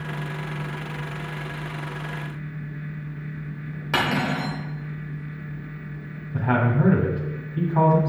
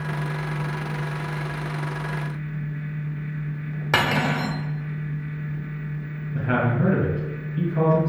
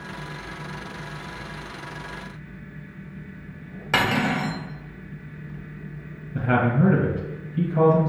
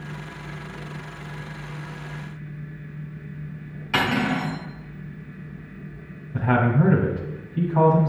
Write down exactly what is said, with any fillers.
But having heard of it, he called himself